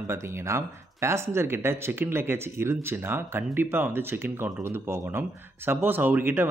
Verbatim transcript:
பார்த்தீங்கன்னா பேசஞ்சர் கிட்ட check in luggage இருந்துச்சுன்னா கண்டிப்பாக வந்து செக்இன் கவுண்டருக்கு வந்து போகணும். சப்போஸ் அவர்கிட்ட